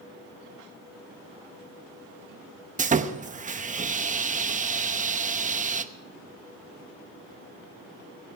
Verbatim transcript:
(no speech)